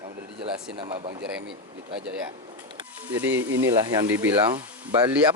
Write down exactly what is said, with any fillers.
Yang udah dijelasin sama Bang Jeremy, gitu aja ya. Jadi inilah yang dibilang Bali apa?